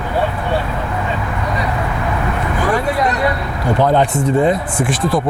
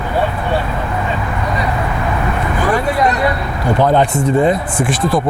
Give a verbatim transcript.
Top hala çizgide. Sıkıştı topu.